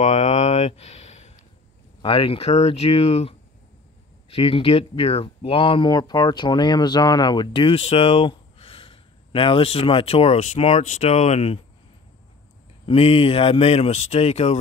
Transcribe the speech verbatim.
I I'd encourage you, if you can get your lawnmower parts on Amazon, I would do so. Now this is my Toro Smart Stow, and me, I made a mistake over